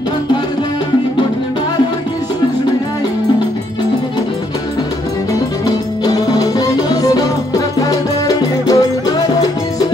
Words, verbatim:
(no speech)